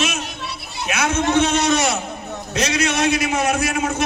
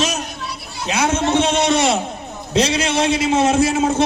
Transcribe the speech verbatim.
ಯಾರ್ದು ಮುಗಿದವರು ಬೇಗನೆ ಹೋಗಿ ನಿಮ್ಮ ವರದಿಯನ್ನು ಮಾಡ್ಕೊ